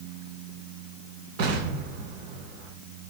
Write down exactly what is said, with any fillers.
(no speech)